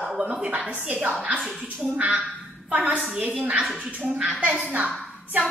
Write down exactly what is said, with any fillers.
呃，我们会把它卸掉，拿水去冲它，放上洗洁精，拿水去冲它。但是呢，像